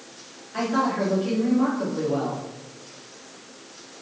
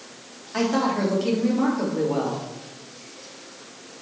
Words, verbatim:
I thought her looking remarkably well.